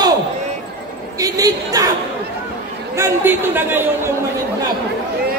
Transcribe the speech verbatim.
Inigtap! Nandito na ngayon yung manidnap.